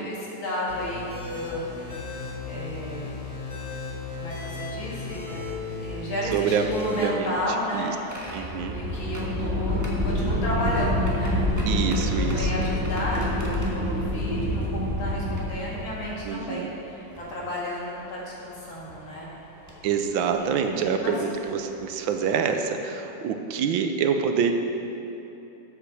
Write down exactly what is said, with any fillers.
Ele citado aí, é, como é que você disse? Sobre a monumental, né? Isso. Uhum. E que eu continuo trabalhando, né? Isso, isso. Tenho atividade, no vídeo, no corpo está respondendo, minha mente também está trabalhando, não está descansando, né? Exatamente. A pergunta que você tem que se fazer é essa. O que eu poder